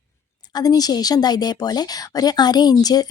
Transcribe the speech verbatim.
അതിന് ശേഷം ദാ ഇതേപോലെ ഒരു അര ഇഞ്ച്